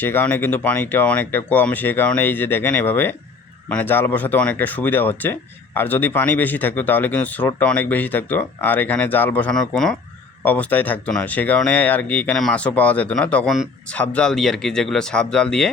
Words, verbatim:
সে কারণে কিন্তু পানিটা অনেকটা কম, সেই কারণে এই যে দেখেন এভাবে মানে জাল বসাতে অনেকটা সুবিধা হচ্ছে। আর যদি পানি বেশি থাকতো তাহলে কিন্তু স্রোতটা অনেক বেশি থাকতো, আর এখানে জাল বসানোর কোনো অবস্থায় থাকতো না, সে কারণে আর কি এখানে মাছও পাওয়া যেত না। তখন সাপ জাল দিয়ে আর কি, যেগুলো সাপ জাল দিয়ে